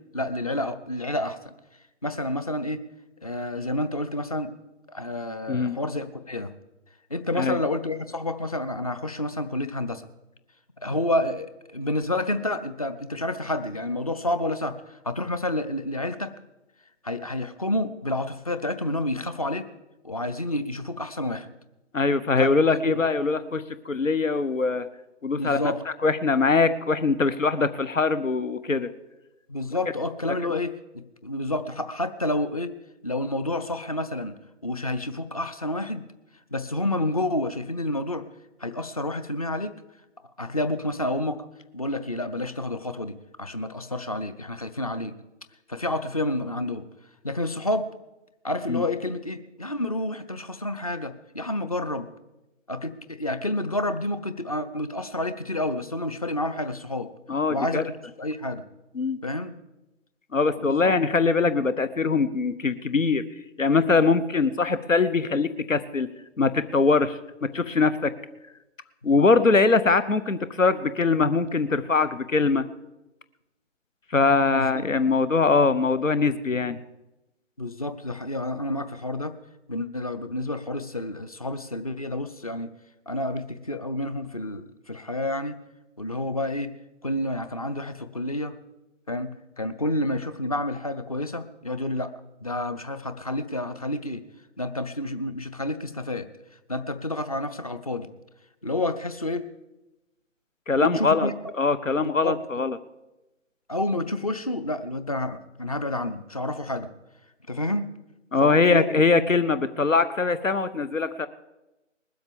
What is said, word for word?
لا للعيلة للعيلة أحسن. مثلا مثلا إيه، آه زي ما أنت قلت مثلا، آه إمم. حوار زي الكلية. أنت مثلا لو أيوه. قلت لواحد صاحبك مثلا أنا أنا هخش مثلا كلية هندسة، هو بالنسبة لك أنت أنت أنت مش عارف تحدد يعني الموضوع صعب ولا سهل. هتروح مثلا ل- ل- لعيلتك، هي هيحكموا بالعاطفية بتاعتهم إنهم بيخافوا عليك وعايزين ي- يشوفوك أحسن واحد. أيوه، فهيقولوا لك إيه فبالتالي بقى، يقولوا لك خُش الكُلّية و ودوس على نَفْسك بالظبط وإحنا معاك وإحنا أنت مش لوحدك في الحرب و وكده. بالظبط لكن اه الكلام اللي هو لكن ايه، بالظبط ح- حتى لو ايه، لو الموضوع صح مثلا ومش هيشوفوك احسن واحد، بس هما من جوه شايفين ان الموضوع هيأثر واحد في المية عليك. هتلاقي ابوك مثلا او امك بقول لك ايه، لا بلاش تاخد الخطوه دي عشان ما تأثرش عليك، احنا خايفين عليك. ففي عاطفيه من من عندهم. لكن الصحاب، عارف اللي هو إمم. ايه كلمه ايه، يا عم روح انت مش خسران حاجه، يا عم جرب. أك- يعني كلمه جرب دي ممكن تبقى بتأثر عليك كتير قوي، بس هم مش فارق معاهم حاجه الصحاب. آه، دي وعايزك تدوس كارثة. في اي حاجه. إمم. فاهم. آه، بس والله بالظبط. يعني خلّي بالك بيبقى تأثيرهم ك كبير. يعني مثلًا ممكن صاحب سلبي يخلّيك تكسِّل، ما تتطوّرش، ما تشوفش نَفْسك. وبرضه العيلة ساعات ممكن تكسرك بكلمة، ممكن ترفعك بكلمة. ف يعني بالظبط الموضوع آه، موضوع نسبي يعني. بالظبط ده حقيقة، أنا أنا معاك في الحوار ده. بالن- لو- بالنسبة لحوار السل... الصحاب السلبية ده، بص يعني أنا قابلت كتير قوي منهم في ال... في الحياة يعني. واللي هو بقى إيه، كل يعني كان عندي واحد في الكلية، فاهم، كان كل ما يشوفني بعمل حاجة كويسة يقعد يقول لي لا ده مش عارف هتخليك هتخليك إيه، ده أنت مش مش مش هتخليك تستفاد، ده أنت بتضغط على نفسك على الفاضي. اللي هو تحسه إيه، كلام بتشوفه غلط، كده. آه، كلام غلط في بالظبط غلط. اول ما بتشوف وشه لا الواد ده انا هبعد عنه مش هعرفه حاجه. انت فاهم. آه، هي فبرضه ايه، هي كلمة بتطلّعك سابع سما وتنزّلك سابع.